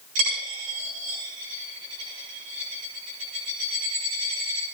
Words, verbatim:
(no speech)